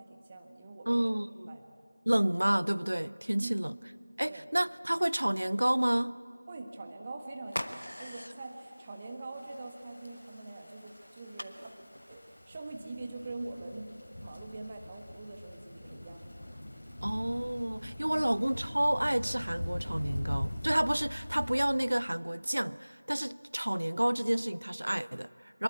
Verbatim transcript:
挺像的，因为我们也是买的。冷嘛，对不对？天气冷。哎、嗯，那它会炒年糕吗？会，炒年糕非常简单。这个菜炒年糕这道菜对于他们来讲，就是就是他社会级别就跟我们马路边卖糖葫芦的社会级别是一样的。哦，因为我老公超爱吃韩国炒年糕，就他不是他不要那个韩国酱，但是炒年糕这件事情他是爱的。然